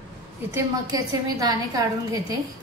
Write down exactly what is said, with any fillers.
इथे मक्याचे मी दाणे काढून घेते।